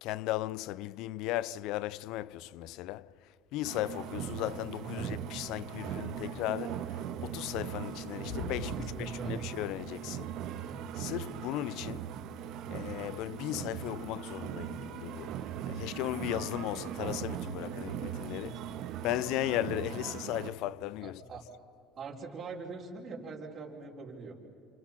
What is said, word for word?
kendi alanıysa, bildiğin bir yerse bir araştırma yapıyorsun mesela. Bir sayfa okuyorsun, zaten dokuz yüz yetmiş sanki birbirinin tekrarı. otuz sayfanın içinden işte beş, üç beş cümle bir şey öğreneceksin. Sırf bunun için e, böyle bin sayfayı okumak zorundayım. Keşke onun bir yazılımı olsa, tarasa bütün böyle metinleri. Benzeyen yerleri ehlesin, sadece farklarını göstersin. Artık var, biliyorsun değil mi? Yapay zeka bunu yapabiliyor.